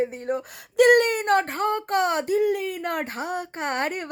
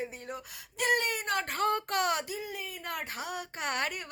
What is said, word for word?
দিল দিল্লি না ঢাকা, দিল্লি না ঢাকা। আরে